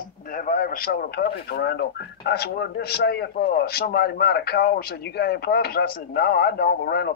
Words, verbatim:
have I ever sold a puppy for Randall? I said, well, just say if uh, somebody might have called and said, you got any pups? I said, no, I don't, but Randall